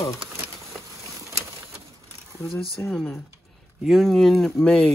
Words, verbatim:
Oh. What does it say on there? Union made.